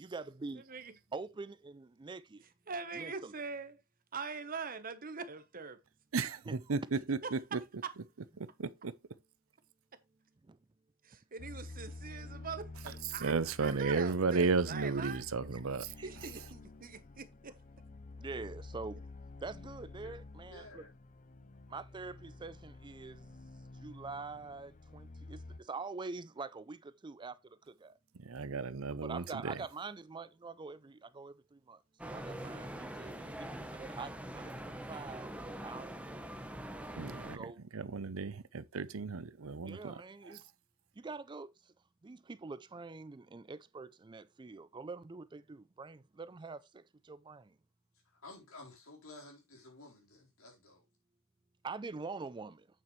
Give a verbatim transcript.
You got to be nigga, open and naked. That nigga mentally. Said, I ain't lying. I do got a therapist. And he was sincere as a motherfucker. That's funny. Everybody else knew what he was talking about. Yeah, so that's good, Derek. Man, look, my therapy session is July twentieth. It's, it's always like a week or two after the cookout. Yeah, I got another but one got, today. I got mine this month. You know, I go every I go every three months. I, I go, got one today at thirteen hundred. Well, one yeah, o'clock. Man, it's, you gotta go. These people are trained and, and experts in that field. Go let them do what they do. Brain. Let them have sex with your brain. I'm I'm so glad it's a woman. Then that's dope. I didn't want a woman.